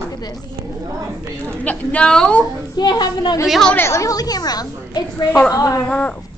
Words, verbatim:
Look at this. No. no. Can't have it on. Let me hold it. Let me hold the camera. It's rated R.